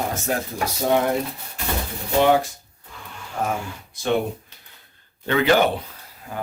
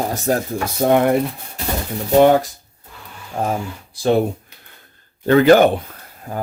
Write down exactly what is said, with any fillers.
Toss that to the side, back in the box. Um, so there we go.